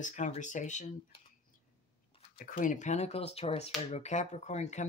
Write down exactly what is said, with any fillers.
this conversation. The Queen of Pentacles, Taurus, Virgo, Capricorn, coming